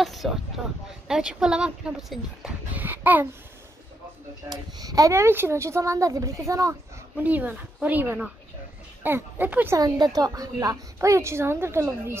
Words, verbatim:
sotto. È tipo la macchina posteggiata. Eh, e i miei amici non ci sono andati perché sennò morivano, morivano. Eh, e poi sono andato là. Poi io ci sono andato e l'ho visto.